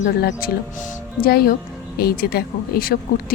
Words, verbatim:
সুন্দর লাগছিল। যাই হোক, এই যে দেখো এইসব কুর্তি